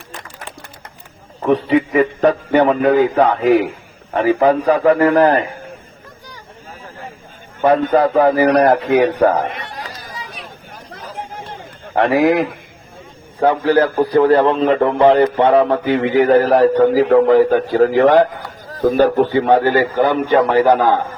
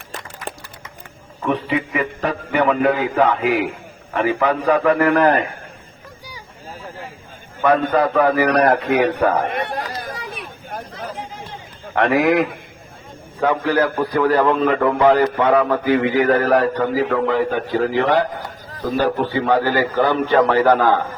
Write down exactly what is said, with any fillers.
कुस्तीचे तज्ञ मंडळी इथं आहे आणि पंचाचा निर्णय पंचाचा निर्णय अखेरचा आणि काम केल्या कुस्तीमध्ये अभंग डोंबाळे बारामती विजय झालेला आहे. संदीप डोंबाळेचा चिरंजीव सुंदर कुस्ती मारलेले कळमच्या मैदानात